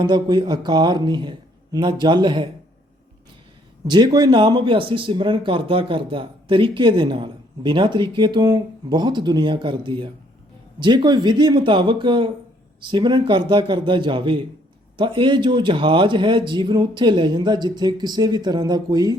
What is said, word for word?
ਦਾ ਕੋਈ ਆਕਾਰ ਨਹੀਂ ਹੈ, ਨਾ ਜਲ ਹੈ। ਜੇ ਕੋਈ ਨਾਮ ਅਭਿਆਸੀ ਸਿਮਰਨ ਕਰਦਾ ਕਰਦਾ ਤਰੀਕੇ ਦੇ ਨਾਲ, ਬਿਨਾਂ ਤਰੀਕੇ ਤੋਂ ਬਹੁਤ ਦੁਨੀਆ ਕਰਦੀ ਆ, ਜੇ ਕੋਈ ਵਿਧੀ ਮੁਤਾਬਕ ਸਿਮਰਨ ਕਰਦਾ ਕਰਦਾ ਜਾਵੇ ਤਾਂ ਇਹ ਜੋ ਜਹਾਜ਼ ਹੈ ਜੀਵ ਨੂੰ ਉੱਥੇ ਲੈ ਜਾਂਦਾ ਜਿੱਥੇ ਕਿਸੇ ਵੀ ਤਰ੍ਹਾਂ ਦਾ ਕੋਈ